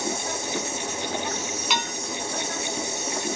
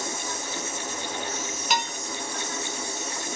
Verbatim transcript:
(no speech)